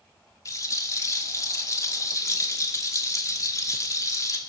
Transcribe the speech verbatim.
(no speech)